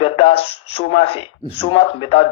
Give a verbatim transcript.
bɛ taa soma fɛ, soma tun bɛ taa